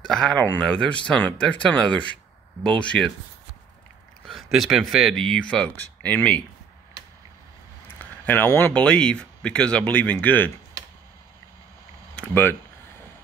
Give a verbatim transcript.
I don't know. There's a ton of there's a ton of other bullshit that's been fed to you folks and me. And I want to believe because I believe in good. But